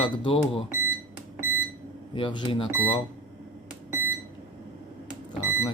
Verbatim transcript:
Так довго. Я вже й наклав. Так,